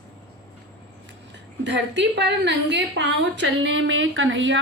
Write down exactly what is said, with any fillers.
धरती पर नंगे पांव चलने में कन्हैया